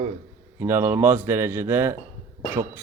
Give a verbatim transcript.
Evet. İnanılmaz derecede çok